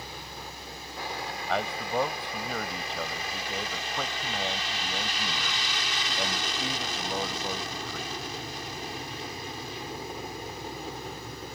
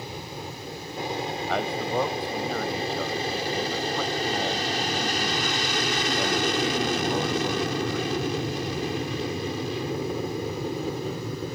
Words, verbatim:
As the boats neared each other, he gave a quick command to the engineer, and the speed of the motorboat increased.